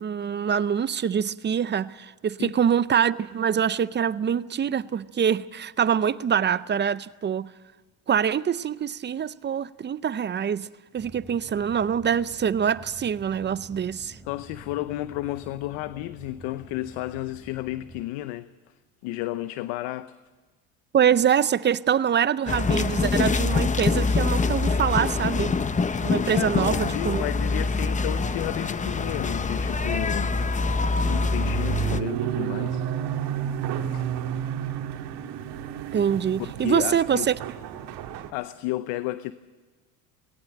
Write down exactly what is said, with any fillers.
um anúncio de esfirra. Eu fiquei com vontade, mas eu achei que era mentira, porque tava muito barato. Era tipo quarenta e cinco esfirras por trinta reais. Eu fiquei pensando, não, não deve ser, não é possível um negócio desse. Só se for alguma promoção do Habib's, então, porque eles fazem as esfirras bem pequenininha, né? E geralmente é barato. Pois é, essa questão não era do Habib's, era de uma empresa que eu nunca ouvi falar, sabe? Uma empresa É, nova de Habib's, mas comida. devia ser então esfirra bem pequenininha, porque tipo, cinco centímetros mesmo e tudo mais. Entendi. E Porque você, as que, você que as que eu pego aqui